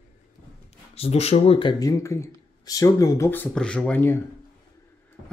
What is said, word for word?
с душевой кабинкой. Все для удобства проживания.